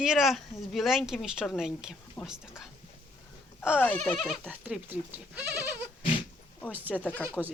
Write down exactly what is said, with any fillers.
Іра з біленьким і з чорненьким. Ось така. Ай, та-та-та, тріп-тріп-тріп. Ось це така коза.